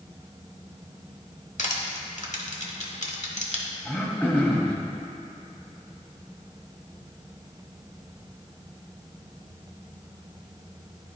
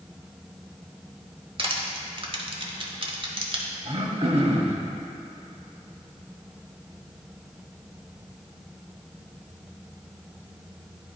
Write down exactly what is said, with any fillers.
(no speech)